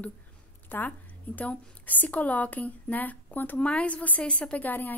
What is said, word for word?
tá? Então, se coloquem, né? Quanto mais vocês se apegarem a